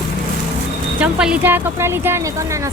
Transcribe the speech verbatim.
ચંપલ લીધા, કપડાં લીધા અને કન્નાનો